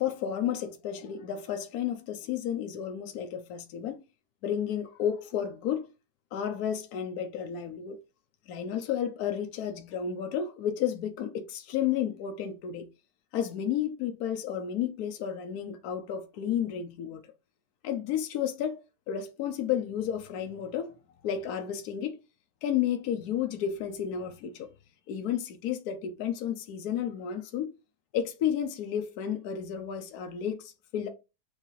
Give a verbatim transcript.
For farmers, especially, the first rain of the season is almost like a festival, bringing hope for good harvest and better livelihood. Rain also help uh, recharge groundwater, which has become extremely important today, as many peoples or many places are running out of clean drinking water. And this shows that responsible use of rainwater, like harvesting it, can make a huge difference in our future. Even cities that depends on seasonal monsoon experience relief when uh, reservoirs or lakes fill